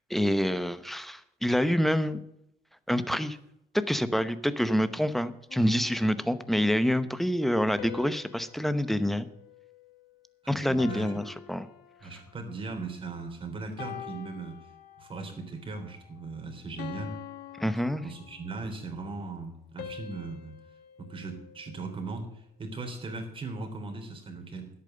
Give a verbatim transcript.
Et euh, il a eu même un prix. Peut-être que c'est pas lui, peut-être que je me trompe, hein. Tu me dis si je me trompe, mais il a eu un prix, euh, on l'a décoré, je sais pas, si c'était l'année dernière. Entre l'année dernière, je sais pas. Ah, je peux pas te dire, mais c'est un, c'est un bon acteur. Puis même euh, Forest Whitaker, je trouve euh, assez génial dans Mhm. ce film-là. Et c'est vraiment un, un film euh, que je, je te recommande. Et toi, si tu avais un film à me recommander, ce serait lequel?